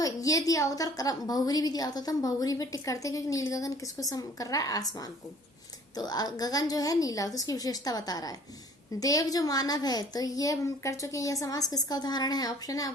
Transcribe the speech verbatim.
ये दिया होता और बहुबरी भी दिया होता तो हम बहुबरी पे टिक करते, क्योंकि नील गगन किसको सम कर रहा है, आसमान को। तो गगन जो है नीला, तो उसकी विशेषता बता रहा है। देव जो मानव है, तो ये हम कर चुके हैं, यह समास किसका उदाहरण है, ऑप्शन है